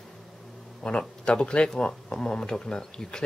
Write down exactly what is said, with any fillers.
Why not double click? What, what am I talking about? You click